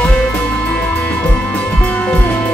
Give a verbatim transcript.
(no speech)